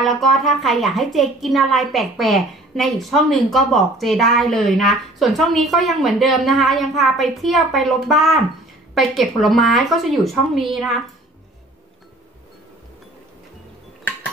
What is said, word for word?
แล้วก็ถ้าใครอยากให้เจกินอะไรแปลกๆในอีกช่องหนึ่งก็บอกเจได้เลยนะส่วนช่องนี้ก็ยังเหมือนเดิมนะคะยังพาไปเที่ยวไปรถบ้านไปเก็บผลไม้ก็จะอยู่ช่องนี้นะคะ